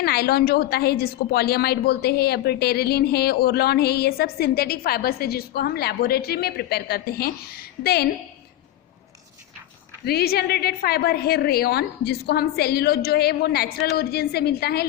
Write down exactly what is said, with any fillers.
Nylon जो होता है जिसको पॉलीएमाइड बोलते हैं, या फिर टेरेलिन है, ओरलॉन है, ये सब सिंथेटिक फाइबर्स है जिसको हम लेबोरेटरी में प्रिपेयर करते हैं। देन रीजनरेटेड फाइबर है रेयॉन, जिसको हम सेल्यूलोज जो है वो नेचुरल ओरिजिन से मिलता है